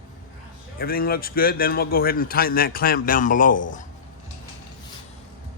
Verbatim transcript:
Everything looks good. Then we'll go ahead and tighten that clamp down below.